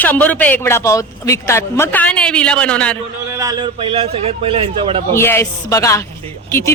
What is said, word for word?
शंभर रुपये एक वडापाव विकतात, मग काय नाही विला बनवणार? बनवलेला आल्यावर पहिला सगळ्यात पहिला यांचा वडापाव. येस, बघा किती